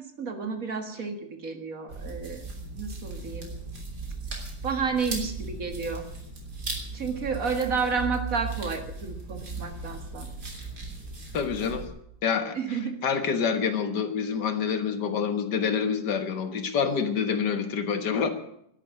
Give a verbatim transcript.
kısmı da bana biraz şey gibi geliyor, eee, nasıl diyeyim, bahaneymiş gibi geliyor. Çünkü öyle davranmak daha kolay oturup konuşmaktansa. Tabii canım. Ya herkes ergen oldu. Bizim annelerimiz, babalarımız, dedelerimiz de ergen oldu. Hiç var mıydı dedemin öyle tribi acaba?